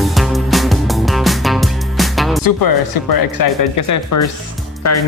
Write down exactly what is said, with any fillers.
Super, super excited kasi first time